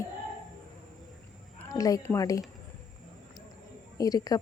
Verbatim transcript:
Like ಮಾಡಿ. ಈ ರಿಕಪ್